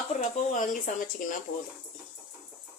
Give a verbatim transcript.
சாப்பிட்றப்போ வாங்கி சமைச்சிங்கன்னா போதும்.